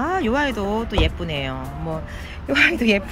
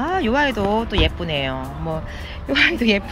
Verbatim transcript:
아, 요 아이도 또 예쁘네요. 뭐 요 아이도 예쁘